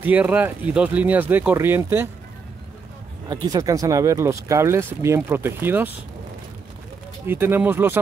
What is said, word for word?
tierra y dos líneas de corriente. Aquí se alcanzan a ver los cables bien protegidos. Y tenemos los